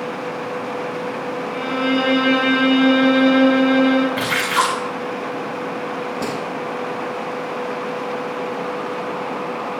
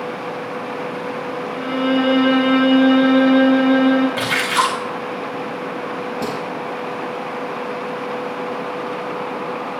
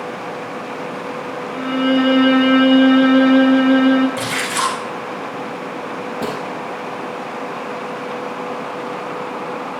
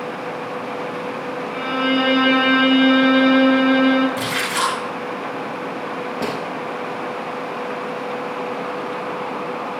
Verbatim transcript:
(no speech)